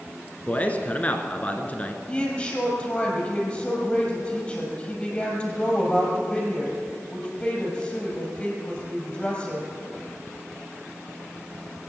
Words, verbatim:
Boys, cut him out. I buy them tonight. He in a short time became so great a teacher that he began to go about the vineyard, which faded soon and faithlessly the dresser.